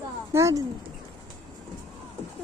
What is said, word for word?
Nerede?